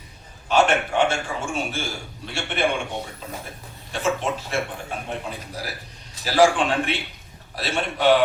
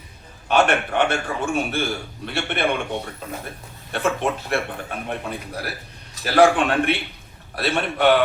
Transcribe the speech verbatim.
Art director art director அவரும் வந்து மிகப்பெரிய அளவில் கோஆப்ரேட் பண்ணார், எஃபர்ட் போட்டுகிட்டே இருப்பார், அந்த மாதிரி பண்ணிட்டு இருந்தார். எல்லாருக்கும் நன்றி. அதே மாதிரி